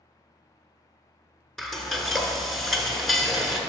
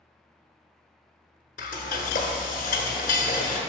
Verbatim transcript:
(no speech)